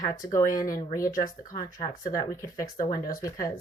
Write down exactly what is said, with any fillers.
had to go in and readjust the contract so that we could fix the windows, because